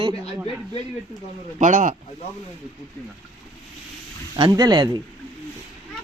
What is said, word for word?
పడవ అంతేలే అది